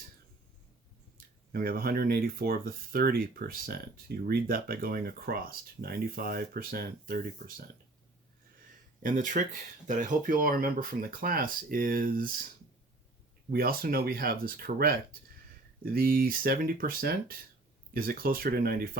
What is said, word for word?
And we have one hundred eighty-four of the thirty percent. You read that by going across, ninety-five percent, thirty percent. And the trick that I hope you all remember from the class is we also know we have this correct. The seventy percent, is it closer to ninety-five?